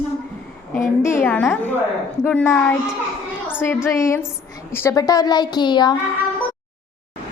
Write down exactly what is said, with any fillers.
എൻ്റെ ആണ്. Good night, sweet dreams. ഇഷ്ടപ്പെട്ട ലൈക്ക് ചെയ്യുക.